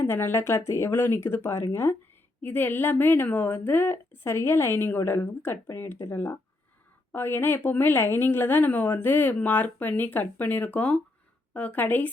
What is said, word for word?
இந்த நல்ல கிளாத் எவ்வளோ நிற்குது பாருங்கள். இது எல்லாமே நம்ம வந்து சரியாக லைனிங்கோட அளவுக்கு கட் பண்ணி எடுத்துடலாம். ஏன்னா எப்போவுமே லைனிங்கில் தான் நம்ம வந்து மார்க் பண்ணி கட் பண்ணியிருக்கோம். கடைசி